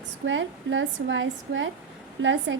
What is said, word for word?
square plus Y square plus x